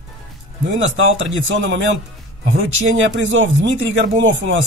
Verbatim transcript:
Ну и настал традиционный момент вручения призов. Дмитрий Горбунов у нас